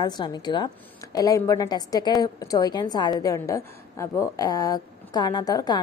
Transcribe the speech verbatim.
ശ്രമിക്കുക. എല്ലാ ഇമ്പോർട്ടൻറ്റ് ടെസ്റ്റൊക്കെ ചോദിക്കാൻ സാധ്യതയുണ്ട്. അപ്പോൾ കാണാത്തവർ കാണാം.